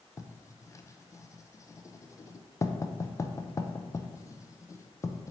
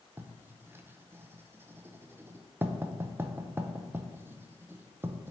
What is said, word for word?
(no speech)